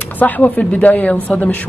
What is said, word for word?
صح هو في البداية ينصدم شوي